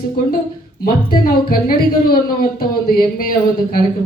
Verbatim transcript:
ಮತ್ತೆ ನಾವು ಕನ್ನಡಿಗರು ಅನ್ನುವಂಥ ಒಂದು ಹೆಮ್ಮೆಯ ಒಂದು ಕಾರ್ಯಕ್ರಮ